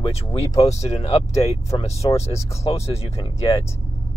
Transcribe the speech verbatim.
which we posted an update from a source as close as you can get